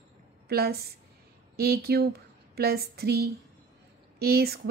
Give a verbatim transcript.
plus a cube plus three a square